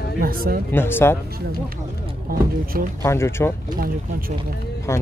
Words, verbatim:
نهصد نهصد پنجاه و چهار پنجاه و چهار پنجاه و پنج چهارده